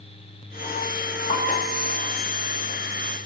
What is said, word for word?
(no speech)